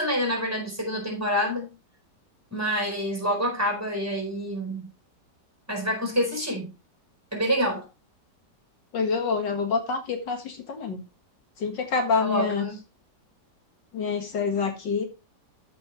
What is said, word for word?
ainda, na verdade, a segunda temporada, mas logo acaba e aí... Mas você vai conseguir assistir. É bem legal. Pois eu vou, já vou botar aqui pra assistir também. Assim que acabar minha, minhas séries aqui,